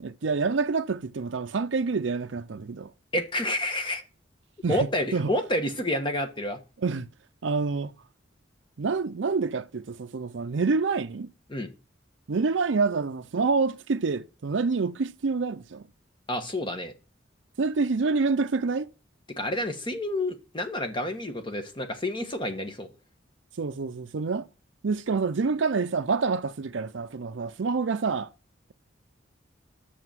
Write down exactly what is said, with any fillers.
えいや、やらなくなったって言っても多分さんかいぐらいでやらなくなったんだけど。え、く思ったより、思ったよりすぐやんなくなってるわ。あの、な、なんでかっていうとさ、そのさ、寝る前に、うん、寝る前にわざわざスマホをつけて隣に置く必要があるでしょ。あ、そうだね。それって非常にめんどくさくない？てか、あれだね、睡眠、なんなら画面見ることです。なんか睡眠阻害になりそう。そうそうそう、それな。で、しかもさ、自分かなりさ、バタバタするからさ、そのさ、スマホがさ、